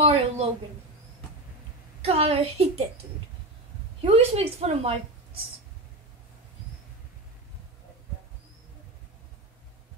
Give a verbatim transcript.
Mario Logan. God, I hate that dude. He always makes fun of my